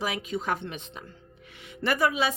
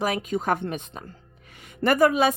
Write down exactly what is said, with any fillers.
blank, you have missed them. Nevertheless,